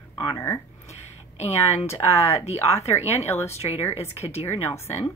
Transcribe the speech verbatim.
honor. And uh, the author and illustrator is Kadir Nelson.